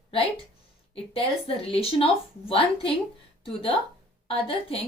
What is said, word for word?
right? It tells the relation of one thing to the other thing